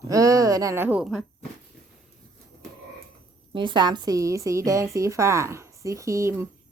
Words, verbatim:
เออนั่นแหละถูกฮะมีสามสีสีแดงสีฟ้าสีครีม